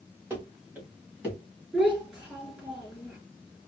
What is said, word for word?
Mitt heim.